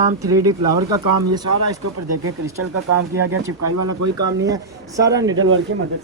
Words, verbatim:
काम three D flower का काम, ये सारा इसके ऊपर देखें क्रिस्टल का काम किया गया, चिपकाई वाला कोई काम नहीं है, सारा निडल वर्क की मदद